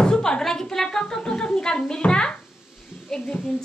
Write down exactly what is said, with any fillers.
super वाला की पहला talk talk talk talk निकाल मेरी ना एक दो तीन